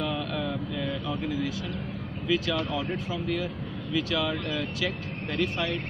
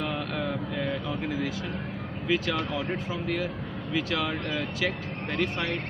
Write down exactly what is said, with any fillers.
uh, uh, organization which are audited from there, which are uh, checked, verified,